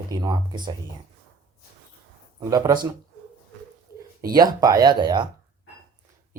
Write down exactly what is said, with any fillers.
तीनों आपके सही हैं। अगला प्रश्न, यह पाया गया